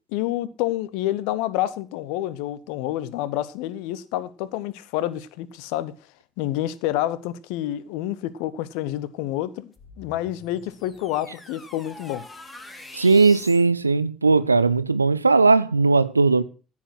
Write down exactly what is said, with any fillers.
E o Tom, e ele dá um abraço no Tom Holland, ou o Tom Holland dá um abraço nele, e isso estava totalmente fora do script, sabe? Ninguém esperava, tanto que um ficou constrangido com o outro, mas meio que foi pro ar porque ficou muito bom. Sim, sim, sim. Pô, cara, muito bom. E falar no ator do